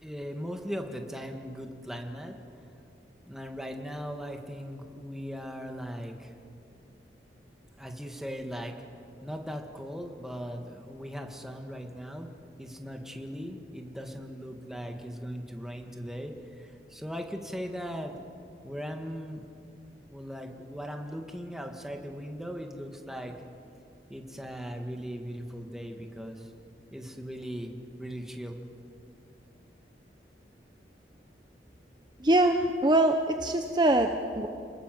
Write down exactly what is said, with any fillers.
Uh, mostly of the time, good climate. And right now, I think we are like, as you say, like not that cold, but we have sun right now. It's not chilly. It doesn't look like it's going to rain today. So I could say that where I'm, well, like what I'm looking outside the window, it looks like it's a really beautiful day because it's really, really chill. Yeah, well, it's just that